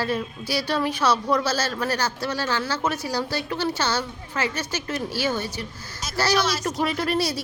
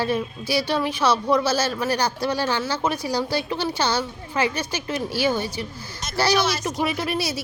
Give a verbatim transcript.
আর যেহেতু আমি সব ভোরবেলার মানে রাত্রেবেলা রান্না করেছিলাম তো একটুখানি চা ফ্রাইড রাইসটা একটু ইয়ে হয়েছিল, যাই হোক একটু ঘুরে টুরে নিয়ে